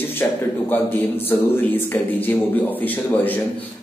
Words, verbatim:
Chapter two का game जरूर release कर दीजिए, वो भी ऑफिशियल वर्जन।